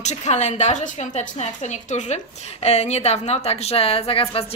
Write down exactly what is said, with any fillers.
czy kalendarze świąteczne, jak to niektórzy, niedawno, także zaraz Was